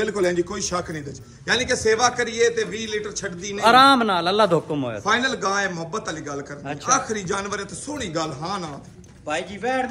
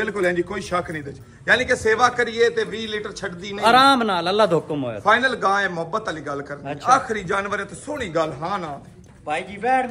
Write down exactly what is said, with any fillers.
बिल्कुल है जी, कोई शक नहीं। यानी कि सेवा करिए ते बीस लीटर छड्डी नहीं, आराम नाल अल्लाह दा हुक्म होया। फाइनल गाय मोहब्बत वाली गल करनी, आखिरी जानवर है तो सोहनी गल। हां ना भाई जी बैठ